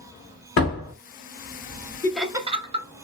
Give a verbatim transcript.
(no speech)